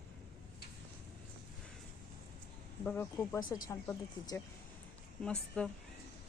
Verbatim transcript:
बघा खूप असं छान पद्धतीचे मस्त